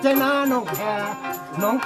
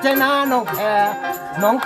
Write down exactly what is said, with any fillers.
เจนาน้องแพรน้อง